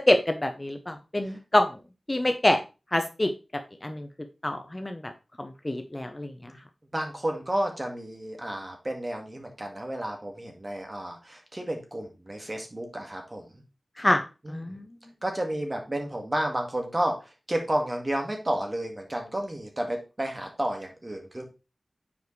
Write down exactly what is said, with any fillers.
เก็บกันแบบนี้หรือเปล่า? เป็นกล่องที่ไม่แกะพลาสติก กับอีกอันหนึ่งคือต่อให้มันแบบ คอมพลีต แล้ว อะไรอย่างเงี้ยค่ะ บางคนก็จะมี อ่า เป็นแนวนี้เหมือนกันนะ เวลาผมเห็นใน อ่า ที่เป็นกลุ่มในเฟซบุ๊กอะครับผม ค่ะ ออืม า ก็จะมีแบบเป็นผมบ้าง บางคนก็เก็บกล่องอย่างเดียวไม่ต่อเลยเหมือนกันก็มี แต่ไป ไปหาต่ออย่างอื่น คือ